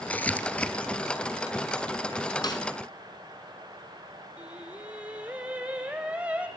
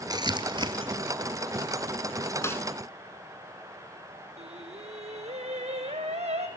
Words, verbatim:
(no speech)